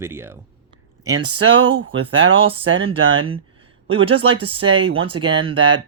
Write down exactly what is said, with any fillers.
video. And so, with that all said and done, we would just like to say once again that